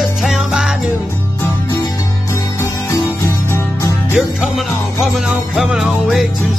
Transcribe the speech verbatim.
town by noon. You're coming on, coming on, coming on way too